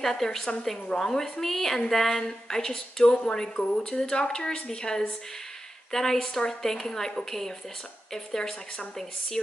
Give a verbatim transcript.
that there's something wrong with me, and then I just don't want to go to the doctors, because then I start thinking like, okay, if this if there's like something serious